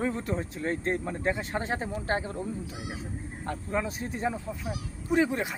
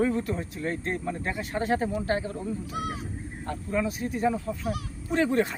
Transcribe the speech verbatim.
অভিভূত হচ্ছিল, এই মানে দেখার সাথে সাথে মনটা একেবারে অভিভূত হয়ে গেছে। আর পুরানো স্মৃতি যেন সবসময় পুরে পুরে